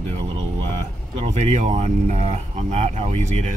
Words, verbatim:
Do a little uh, little video on uh, on that, how easy it is.